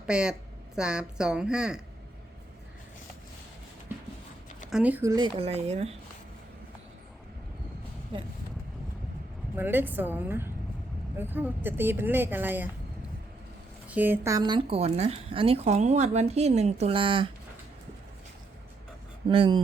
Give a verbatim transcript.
แปดสามสองห้าอันนี้คือเลขอะไรนะเนี่ยเหมือนเลขสองนะหรือเขาจะตีเป็นเลขอะไรอ่ะโอเคตามนั้นก่อนนะอันนี้ของงวดวันที่หนึ่งตุลาหนึ่ง